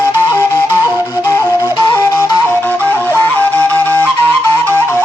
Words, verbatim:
(no speech)